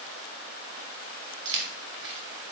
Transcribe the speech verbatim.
(no speech)